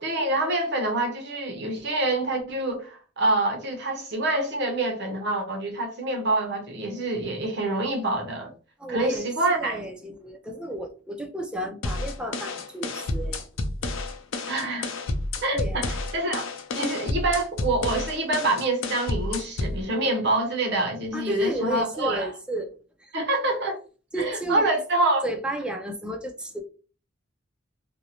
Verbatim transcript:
对，然后面粉的话，就是有些人他就呃，就是他习惯性的面粉的话，我觉得他吃面包的话，就也是也也很容易饱的，哦，可能我也习惯了。是哎，其实，可是我我就不喜欢把面包当主食哎。对呀，但是其实一般我我是一般把面是当零食，比如说面包之类的，就啊，是有的时对对，我也是，我也候饿了是，就就饿了之后，嘴巴痒的时候就吃。